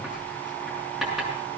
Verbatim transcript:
(no speech)